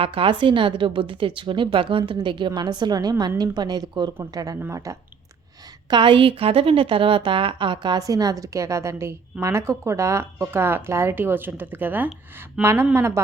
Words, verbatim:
ఆ కాశీనాథుడు బుద్ధి తెచ్చుకొని భగవంతుని దగ్గర మనసులోనే మన్నింపు అనేది కోరుకుంటాడనమాట. కా ఈ కథ విన్న తర్వాత ఆ కాశీనాథుడికే కాదండి, మనకు కూడా ఒక క్లారిటీ వచ్చి ఉంటుంది కదా. మనం మన